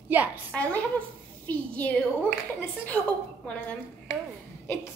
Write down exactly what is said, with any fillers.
Yes. I only have a few. This is oh, one of them. Oh. It's